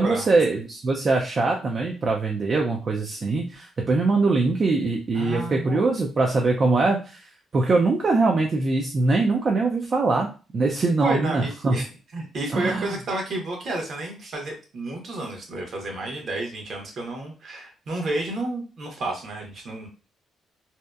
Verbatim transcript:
Se você, se você achar também para vender alguma coisa assim, depois me manda o link e, e eu Ah, fiquei boa. curioso para saber como é, porque eu nunca realmente vi isso, nem nunca nem ouvi falar nesse Foi, nome, não. não. E, e foi a coisa que tava aqui bloqueada. Assim, eu nem fazer muitos anos, deve fazer mais de dez vinte anos que eu não, não vejo e não, não faço, né? A gente não.